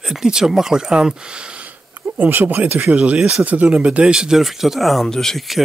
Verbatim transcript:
het niet zo makkelijk aan om sommige interviews als eerste te doen. En bij deze durf ik dat aan. Dus ik...